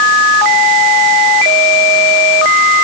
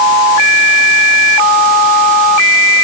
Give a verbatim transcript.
(no speech)